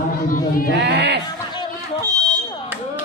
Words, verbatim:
Yes!